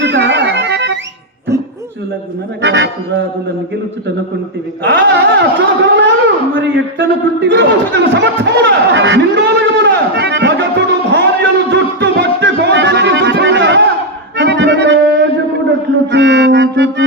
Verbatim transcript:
ಗೆಲುಚುಟನುకుంటివి మరి ఎట్టనుకుంటివి సమర్థముడా నిండోలగమునా భగతుడు భార్యలు జుట్టు బట్టి కోసలను చూచున్నా ప్రయోజకుడట్లు చూచు